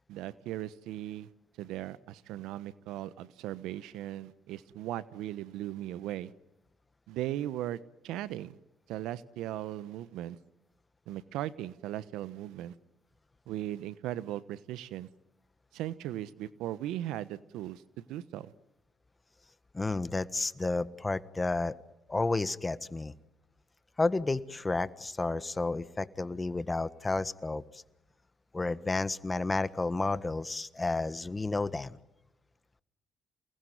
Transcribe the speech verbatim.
The accuracy to their astronomical observation is what really blew me away. They were chatting celestial movements, I mean, charting celestial movements with incredible precision centuries before we had the tools to do so. Mm, that's the part that always gets me. How did they track the stars so effectively without telescopes or advanced mathematical models as we know them?